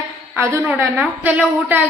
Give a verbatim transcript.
ಅದು ನೋಡೋಣ. ಎಲ್ಲ ಊಟ